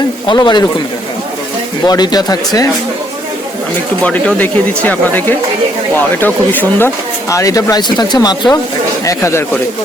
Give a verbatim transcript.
All over এরকম বডিটা থাকছে। আমি একটু বডিটাও দেখিয়ে দিচ্ছি আপনাদেরকে। ওয়াও, এটাও খুবই সুন্দর। আর এটা প্রাইসও থাকছে মাত্র এক হাজার করে।